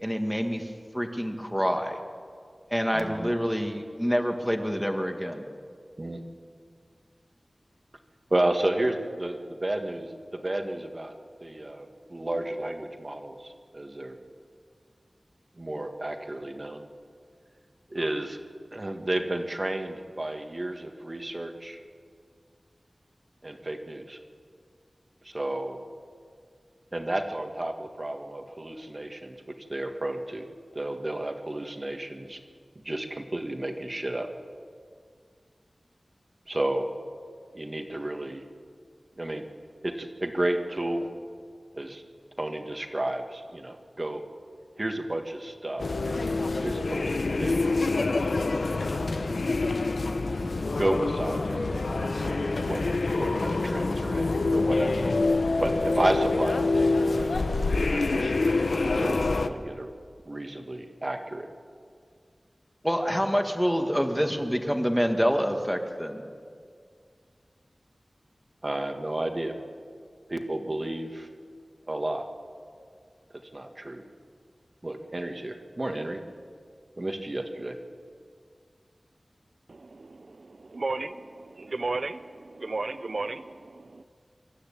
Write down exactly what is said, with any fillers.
and it made me freaking cry. And I literally never played with it ever again. Mm-hmm. Well, so here's the, the bad news. The bad news about the uh, large language models, as they're more accurately known, is uh, they've been trained by years of research and fake news. So, and that's on top of the problem of hallucinations, which they are prone to. They'll, they'll have hallucinations just completely making shit up. So you need to really, I mean, it's a great tool, as Tony describes, you know, go, here's a bunch of stuff. Here's a bunch of go massage it, or whatever. But if I supply it, to get it reasonably accurate. Well, how much will of this will become the Mandela effect then? I have no idea. People believe a lot that's not true. Look, Henry's here. Morning, Henry. I missed you yesterday. Good morning. Good morning. Good morning. Good morning.